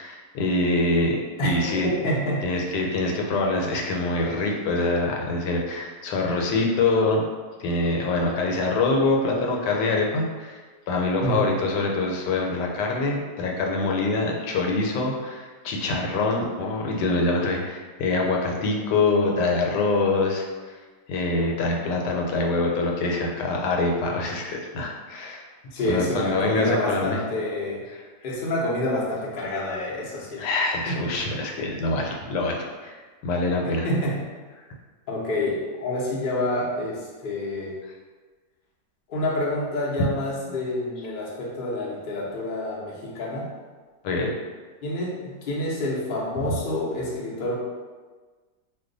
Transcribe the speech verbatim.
Y, y sí, tienes que, tienes que probarlas, es que es muy rico, o sea, en serio, su arrocito, tiene, bueno, acá dice arroz, huevo, plátano, carne y arepa. Para mí lo Mm, favorito sobre todo es eso de la carne, trae carne molida, chorizo, chicharrón, oh, y Dios mío, ya lo trae, eh, aguacatico, trae arroz, eh, trae plátano, trae huevo, todo lo que dice acá, arepa, es que, nah, sí, es cuando, una cuando vengas comida a Colombia, bastante, es una comida bastante cargada, eh, eso sí. ush, pero es que lo vale, lo vale, vale la pena. Ok, ahora sí ya va, este, una pregunta ya más de- en el aspecto de la literatura mexicana. Ok. ¿Quién es, quién es el famoso escritor